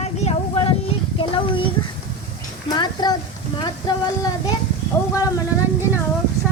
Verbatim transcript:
ಹಾಗಾಗಿ ಅವುಗಳಲ್ಲಿ ಕೆಲವು ಈಗ ಮಾತ್ರ ಮಾತ್ರವಲ್ಲದೆ ಅವುಗಳ ಮನೋರಂಜನೆ